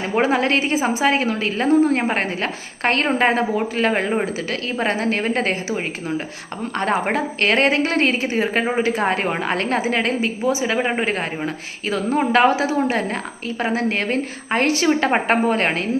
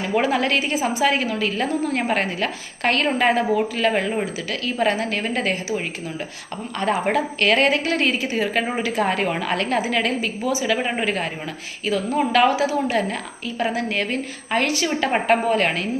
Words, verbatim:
അനുമോൾ നല്ല രീതിക്ക് സംസാരിക്കുന്നുണ്ട്, ഇല്ലെന്നൊന്നും ഞാൻ പറയുന്നില്ല. കയ്യിലുണ്ടായിരുന്ന ബോട്ടിലെ വെള്ളം എടുത്തിട്ട് ഈ പറയുന്ന നെവിൻ്റെ ദേഹത്ത് ഒഴിക്കുന്നുണ്ട്. അപ്പം അത് അവിടെ ഏറെ ഏതെങ്കിലും രീതിക്ക് തീർക്കേണ്ട ഒരു കാര്യമാണ്, അല്ലെങ്കിൽ അതിനിടയിൽ ബിഗ് ബോസ് ഇടപെടേണ്ട ഒരു കാര്യമാണ്. ഇതൊന്നും ഉണ്ടാവാത്തത് കൊണ്ട് തന്നെ ഈ പറയുന്ന നെവിൻ അഴിച്ചുവിട്ട പട്ടം പോലെയാണ്.